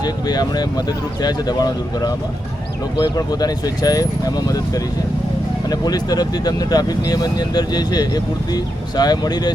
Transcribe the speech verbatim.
જે કે ભાઈ આપણે મદદરૂપ થયા છે દબાણો દૂર કરવામાં, લોકોએ પણ પોતાની સ્વેચ્છાએ એમાં મદદ કરી છે અને પોલીસ તરફથી તમને ટ્રાફિક નિયમનની અંદર જે છે એ પૂરતી સહાય મળી રહે